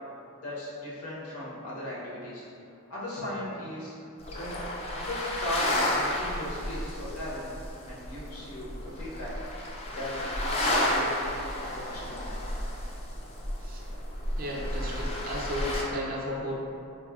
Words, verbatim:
that's different from other activities. Other sign is when people start noticing your skills or talent and gives you the feedback. That is really professional. Yeah, that's true. Also, it's kind of about